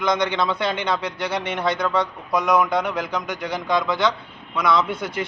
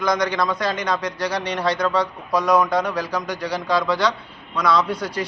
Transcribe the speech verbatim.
అందరికీ నమస్తే అండి. నా పేరు జగన్. నేను హైదరాబాద్ ఉప్పల్లో ఉంటాను. Welcome to Jagan car Bazar. మన ఆఫీస్ వచ్చేసి